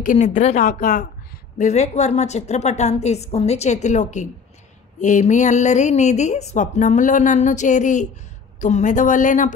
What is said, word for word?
నిద్ర రాక వివేక్ వర్మ చిత్రపటాన్ని తీసుకుంది చేతిలోకి. ఏమీ అల్లరి నీది, స్వప్నంలో నన్ను చేరి తుమ్మెద వల్లే నా